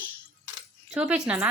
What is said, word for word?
చూపించిన